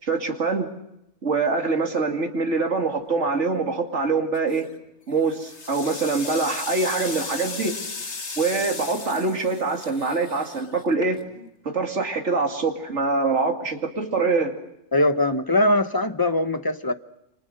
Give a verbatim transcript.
شويه شوفان، واغلي مثلا مية مللي لبن واحطهم عليهم، وبحط عليهم بقى ايه موز او مثلا بلح، اي حاجه من الحاجات دي، وبحط عليهم شويه عسل، معلقه عسل. باكل ايه فطار صحي كده على الصبح، ما بعكش. انت بتفطر ايه؟ ايوه فاهمك. لا انا ساعات بقى بقوم مكسرك،